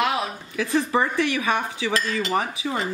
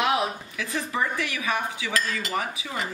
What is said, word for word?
It's his birthday, you have to, whether you want to or not.